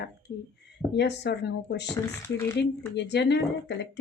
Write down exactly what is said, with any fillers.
आपकी यस और know questions की रीडिंग। तो ये जनरल है, कलेक्टिव